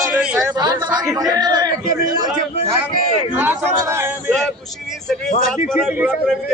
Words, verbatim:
खुशी सगळे